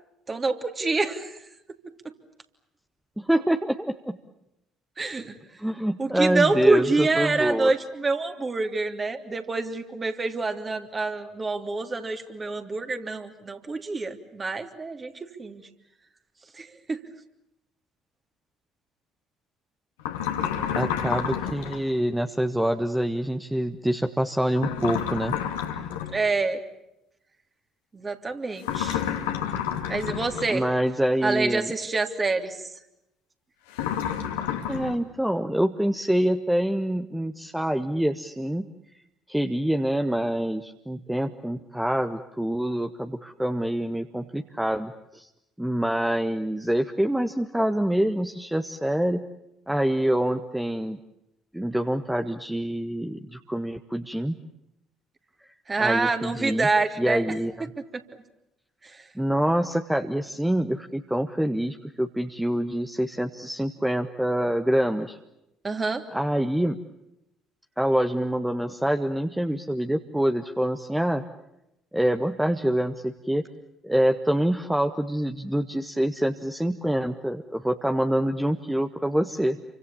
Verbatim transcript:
Então não podia. O que Ai, não Deus, podia essa foi era à boa. noite comer um hambúrguer, né? Depois de comer feijoada na- a- no almoço, à noite comer um hambúrguer, não, não podia. Mas, né, a gente finge. Acaba que nessas horas aí a gente deixa passar ali um pouco, né? É, exatamente. Mas e você? Mas Além de aí. assistir as séries? É, então, eu pensei até em, em sair assim, queria, né? Mas com o tempo, com o carro e tudo, acabou que ficou meio, meio complicado. Mas aí eu fiquei mais em casa mesmo, assisti a série. Aí ontem me deu vontade de, de comer pudim. Aí eu Ah, pedi, novidade, e né? aí, nossa, cara, e assim, eu fiquei tão feliz porque eu pedi o de seiscentos e cinquenta gramas. Aham. Aí a loja me mandou uma mensagem, eu nem tinha visto, eu vi depois. Eles falaram assim: ah, é, boa tarde, Juliano, não sei o quê. É, tamo em falta de- de- do de seiscentos e cinquenta. Eu vou estar mandando de um quilo para você.